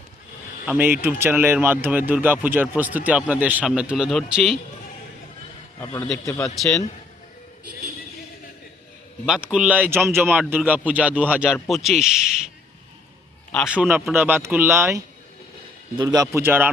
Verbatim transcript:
আমি ইউটিউব চ্যানেলের মাধ্যমে দুর্গাপূজার প্রস্তুতি আপনাদের সামনে তুলে ধরছি। আপনারা দেখতে পাচ্ছেন বাতকুল্লায় জমজমাট দুর্গাপূজা দু হাজার পঁচিশ। আসুন আপনারা বাতকুল্লায় দুর্গাপূজার